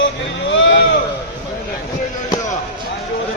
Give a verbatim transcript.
Yo, yo, yo.